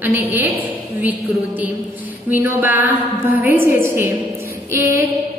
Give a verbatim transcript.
અને એક વિકૃતિ. વિનોબા ભાવે જે છે એ